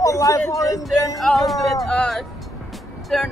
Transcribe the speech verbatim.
live on turn out, let us turn